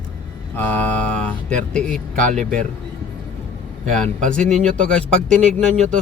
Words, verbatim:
uh, thirty-eight caliber. Yan, pansinin nyo to guys, pag tinignan nyo to